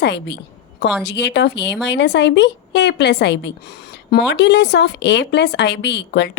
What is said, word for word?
IB. Conjugate of A minus IB A plus IB. Modulus of A plus IB equal to